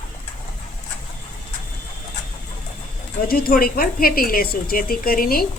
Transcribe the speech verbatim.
હજુ થોડીક વાર ફેટી લેશું જેથી કરીને